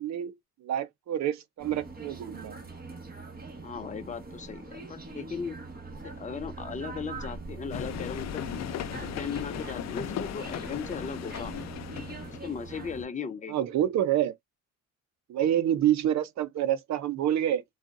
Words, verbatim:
अपनी लाइफ को रिस्क कम रखते हुए घूमता है। हाँ भाई, बात तो सही है, बट लेकिन जैसे अगर हम अलग अलग जाते हैं, अलग कह रहे हैं, मतलब प्लान बना के जाते हैं तो वो एडवेंचर अलग होगा, उसके मजे भी अलग ही होंगे। हाँ वो तो है। वही है कि बीच में रास्ता रास्ता हम भूल गए,